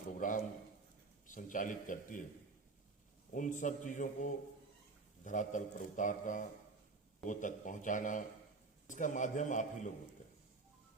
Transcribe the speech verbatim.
Programme संचालित करती है, उन सब चीज़ों को धरातल पर उतारना, वो तक पहुंचाना, इसका माध्यम आप ही लोग होते हैं।